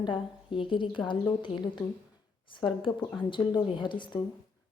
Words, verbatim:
ఎగిరి గాల్లో తేలుతూ స్వర్గపు అంచుల్లో విహరిస్తూ